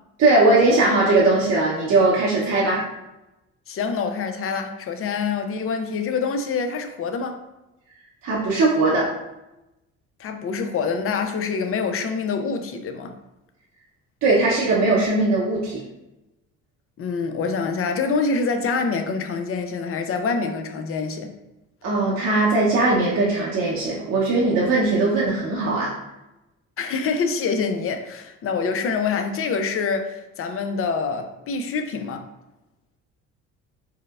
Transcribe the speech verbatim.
对，我已经想好这个东西了，你就开始猜吧。行，那我开始猜了。首先，我第一个问题，这个东西它是活的吗？它不是活的。它不是活的，那就是一个没有生命的物体，对吗？对，它是一个没有生命的物体。嗯，我想一下，这个东西是在家里面更常见一些呢，还是在外面更常见一些？哦，它在家里面更常见一些。我觉得你的问题都问得很好啊。谢谢你。那我就顺着问下去，这个是咱们的必需品吗？